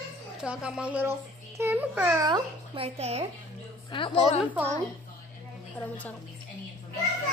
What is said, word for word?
So I got my little camera girl right there, holding the phone. But I'm gonna